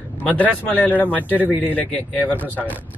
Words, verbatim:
മദ്രാസ് മലയാളിയുടെ മറ്റൊരു വീഡിയോയിലേക്ക് ഏവർക്കും സ്വാഗതം.